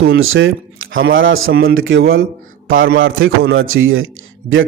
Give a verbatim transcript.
तो उनसे हमारा संबंध केवल पारमार्थिक होना चाहिए।